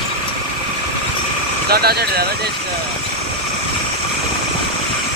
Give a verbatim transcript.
That I did.